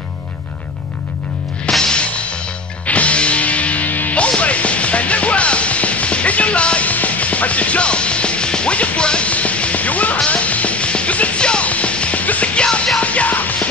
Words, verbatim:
Always and everywhere in your life, at the job, with your friends, you will have. Cause it's your, cause it's your, your, your.